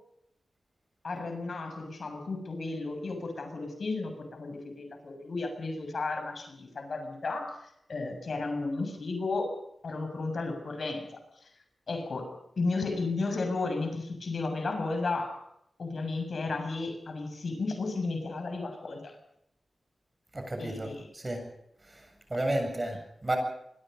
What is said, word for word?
ha radunato, diciamo, tutto quello. Io ho portato l'ossigeno, ho portato il defibrillatore, lui ha preso i farmaci salvavita eh, che erano in frigo, erano pronti all'occorrenza. Ecco, il mio, il mio terrore mentre succedeva quella cosa ovviamente era che avessi, mi fossi dimenticata di qualcosa. Ho capito, e... sì, ovviamente, ma